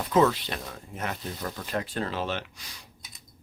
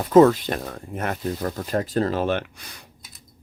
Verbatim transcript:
Of course, you know, you have to for protection and all that.